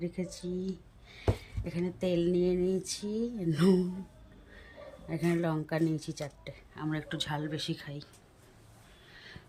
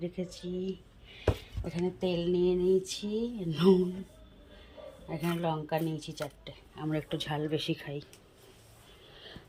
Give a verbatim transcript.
রেখেছি। এখানে তেল নিয়ে নিয়েছি, নুন, এখানে লঙ্কা নিয়েছি চারটে, আমরা একটু ঝাল বেশি খাই।